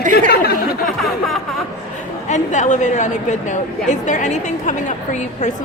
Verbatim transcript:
End the elevator on a good note. Yeah. Is there anything coming up for you personally?